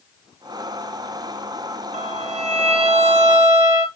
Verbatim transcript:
(no speech)